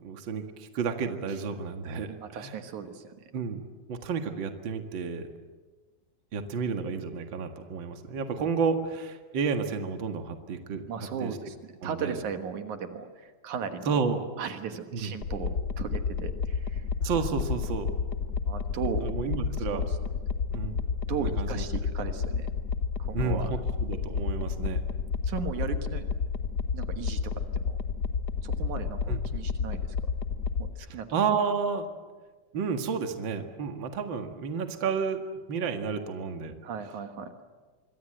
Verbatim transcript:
もう普通に聞くだけで大丈夫なんで、ま、確かにそうですよね。うん、もうとにかくやってみて、やってみるのがいいんじゃないかなと思いますね。やっぱ今後、AI の性能もどんどん発っていくま、発展していくそうですね。ただでさえのでもう今でもかなりのあれですよね、そう、うん。進歩を遂げてて。そうそうそうそま、どうう。もう今ですらそうですね。うん、どう生かこんな感じしていくかですよね、今うん、後は。ほんとそうだと思いますね。それはもうやる気ないなんか維持とかっても、そこまでなんかうん。気にしてないですか？もう好きな時にああ、うん、そうですね。うん、ま、多分みんな使う未来になると思うんではいはいはい。